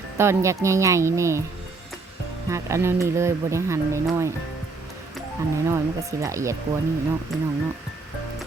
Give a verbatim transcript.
ตอนอยากใหญ่ๆเนี่ยหักอันนี้เลยบริหั่นน้อยๆหั่นน้อยๆมันก็สิละเอียดกว่านี้เนาะพี่น้องเนาะ